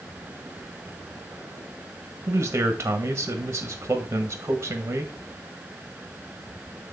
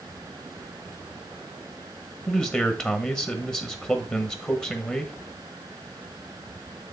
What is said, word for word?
"Who's there, Tommy?" said Missus Clubkins coaxingly.